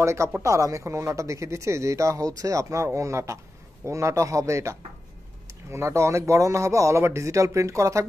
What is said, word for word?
পরে কাপড়টা। আর আমি এখন ওড়নাটা দেখিয়ে দিচ্ছি, যে এটা হচ্ছে আপনার ওড়নাটা। ওড়নাটা হবে এটা, ওড়নাটা অনেক বড় ওড়না হবে, অল ওভার ডিজিটাল প্রিন্ট করা থাকবে।